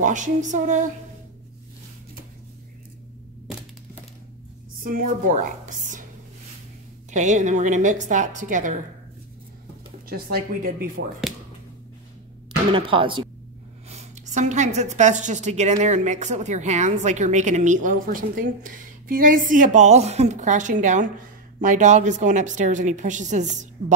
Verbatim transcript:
washing soda, some more borax. Okay, and then we're gonna mix that together just like we did before. I'm gonna pause you. Sometimes it's best just to get in there and mix it with your hands like you're making a meatloaf or something. If you guys see a ball crashing down, my dog is going upstairs and he pushes his ball